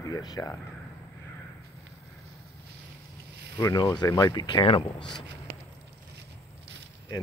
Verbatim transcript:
be a shot. Who knows, they might be cannibals.